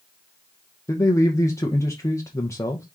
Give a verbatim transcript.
Did they leave these two industries to themselves?